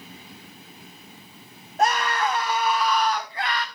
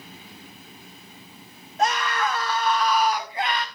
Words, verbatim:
(no speech)